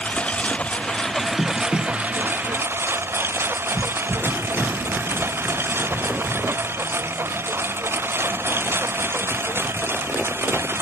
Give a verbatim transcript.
(no speech)